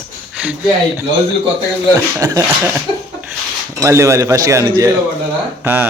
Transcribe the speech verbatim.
మళ్ళీ మళ్ళీ ఫస్ట్ గా నుంచి